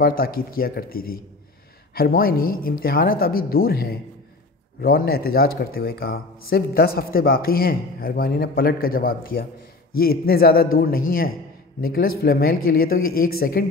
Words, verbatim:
पर ताकीद किया करती थी। हरमोइनी, इम्तिहानात अभी दूर हैं, रॉन ने एहतजाज करते हुए कहा। सिर्फ दस हफ्ते बाकी हैं, हरमोइनी ने पलट कर जवाब दिया। ये इतने ज़्यादा दूर नहीं हैं, निकोलस फ्लेमेल के लिए तो ये एक सेकंड